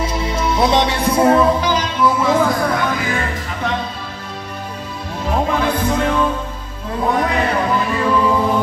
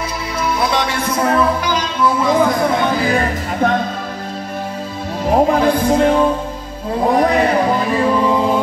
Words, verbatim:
Ọba mi sún wọn, wọ́n wá sẹ́wọ̀n ayé àbá. Ọba mi sún wọn, wọ́n wá ẹ̀wọ̀n yóò.